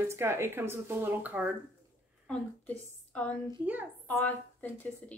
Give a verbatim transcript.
It's got, it comes with a little card. On this, on yes. Authenticity.